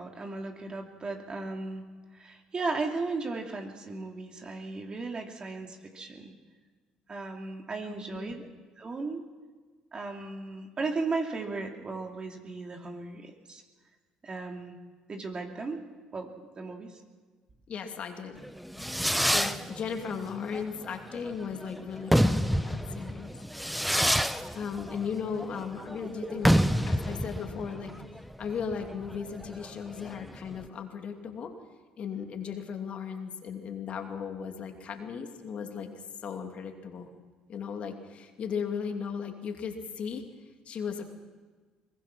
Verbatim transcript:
I'm gonna look it up. But um, yeah, I do enjoy fantasy movies. I really like science fiction. Um, I enjoyed Dune. Um, but I think my favorite will always be The Hunger Games. Um, did you like them? Well, the movies. Yes, I did. Jen- Jennifer Lawrence acting was like really good in that series. Um, and you know, um, I really do think, as I said before, like I really like movies and T V shows that are kind of unpredictable. And, and Jennifer Lawrence in, in that role was like Katniss was like so unpredictable. You know, like you didn't really know. Like you could see she was a